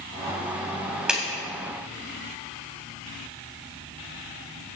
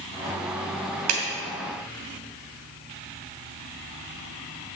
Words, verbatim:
(no speech)